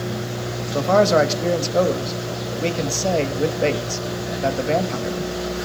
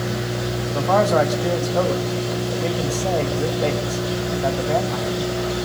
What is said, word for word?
So far as our experience goes, we can say with Bates that the vampire